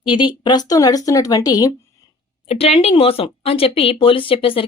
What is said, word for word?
ఇది ప్రస్తుతం నడుస్తున్నటువంటి ట్రెండింగ్ మోసం అని చెప్పి పోలీసు చెప్పేసరికి